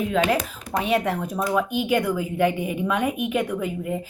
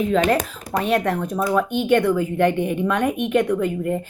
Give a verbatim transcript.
ယူရလဲ y ရဲ့အတန်ကိုကျမတို့က e ကဲ့သို့ပဲယူလိုက်တယ်ဒီမှာလဲ e ကဲ့သို့ပဲယူတယ်